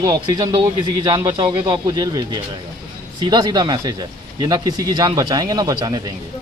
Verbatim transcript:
Oxygen दोगे, किसी की जान बचाओगे तो आपको जेल भेज दिया जाएगा। सीधा सीधा मैसेज है ये, ना किसी की जान बचाएंगे ना बचाने देंगे।